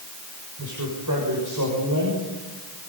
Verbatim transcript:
Mister Frederick Sutherland,